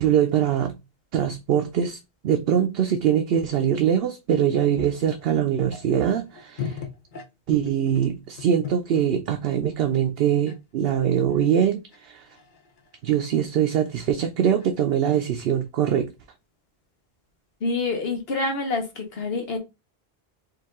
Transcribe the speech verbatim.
yo le doy para transportes. De pronto si tiene que salir lejos, pero ella vive cerca de la universidad y siento que académicamente la veo bien. Yo sí estoy satisfecha, creo que tomé la decisión correcta. Sí, y créanme las que Cari,